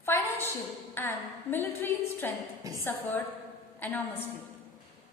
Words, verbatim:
Financial and military strength suffered enormously.